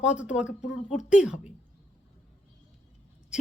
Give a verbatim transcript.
পথ তোমাকে পূরণ করতেই হবে।